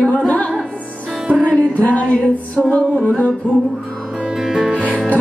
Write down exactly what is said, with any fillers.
Мимо нас пролетает словно пух.